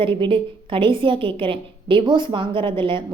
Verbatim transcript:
சரி விடு, கடைசியாக கேட்குறேன், டிவோர்ஸ் வாங்குறதுல